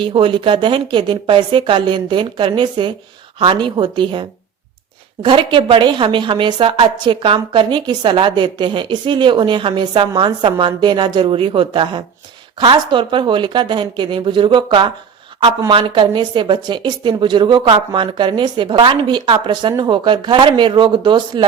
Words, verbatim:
होलिका दहन के दिन पैसे का लेन देन करने से हानि होती है। घर के बड़े हमें हमेशा अच्छे काम करने की सलाह देते हैं, इसीलिए उन्हें हमेशा मान सम्मान देना जरूरी होता है। खास तौर पर होलिका दहन के दिन बुजुर्गों का अपमान करने से बचें। इस दिन बुजुर्गों का अपमान करने से भगवान भी अप्रसन्न होकर घर में रोग दोष